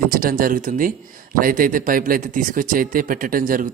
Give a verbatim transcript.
దించడం జరుగుతుంది. రైతు అయితే పైపులు అయితే తీసుకొచ్చి అయితే పెట్టడం జరుగుతుంది.